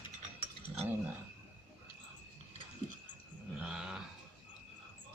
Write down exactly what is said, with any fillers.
Ayun na.